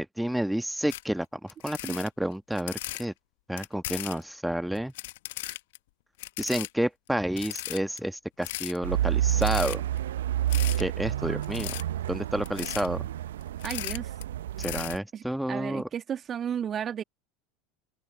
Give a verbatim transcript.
Betty me dice que la vamos con la primera pregunta a ver qué tal, con qué nos sale. Dice, ¿en qué país es este castillo localizado? ¿Qué es esto, Dios mío? ¿Dónde está localizado? Ay, Dios. ¿Será esto? A ver, es que estos son un lugar de